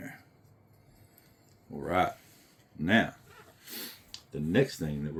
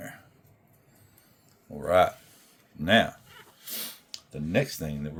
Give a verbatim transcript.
All right. Now, the next thing that we're